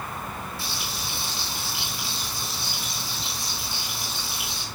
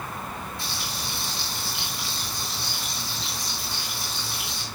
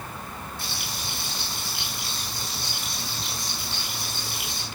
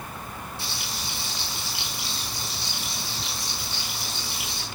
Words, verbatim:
(no speech)